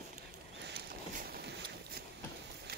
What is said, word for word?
(no speech)